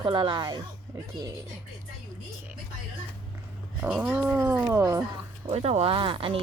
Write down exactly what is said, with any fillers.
คนละลายโอเคโอ้โอ้ยแต่ว่าอันนี้